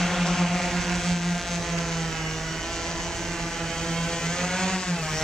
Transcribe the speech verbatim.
(no speech)